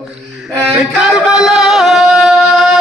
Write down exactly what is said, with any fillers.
Karbala